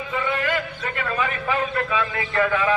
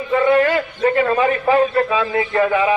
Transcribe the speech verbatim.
कर रहे हैं, लेकिन हमारी पहुंच से काम नहीं किया जा रहा।